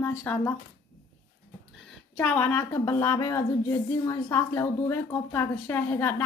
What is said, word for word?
maashaalla jawaan ka bilaabay waad u jeedin way saas leh u duubay koobkaaga shaahiga